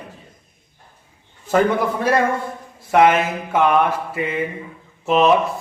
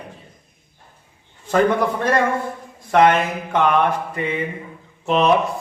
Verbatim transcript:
सही मतलब समझ रहे हो, साइन, कॉस, टेन, कॉट,